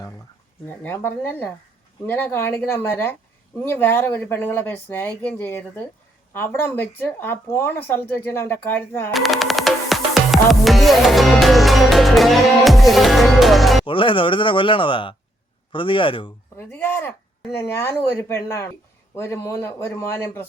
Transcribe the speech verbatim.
ഞാൻ പറഞ്ഞല്ലോ, ഇങ്ങനെ കാണിക്കണമാരെ ഇനി വേറെ ഒരു പെണ്ണുങ്ങളെ പോയി സ്നേഹിക്കുകയും ചെയ്യരുത്. അവിടെ വെച്ച് ആ പോണ സ്ഥലത്ത് വെച്ച് അവൻ്റെ കാര്യത്തിന് ആ കൊല്ലണതാ പ്രതികാരം പ്രതികാരം. ഞാനും ഒരു പെണ്ണാണ്, ഒരു മൂന്ന് ഒരു മോനെ